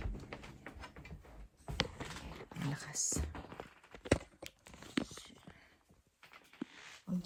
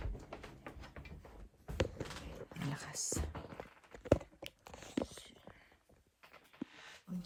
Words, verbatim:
Ang lakas.